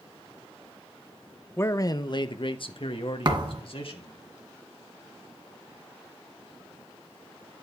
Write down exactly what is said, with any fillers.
Wherein lay the great superiority of his position?